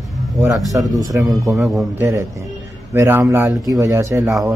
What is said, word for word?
और अक्सर दूसरे मुल्कों में घूमते रहते हैं। वे रामलाल की वजह से लाहौर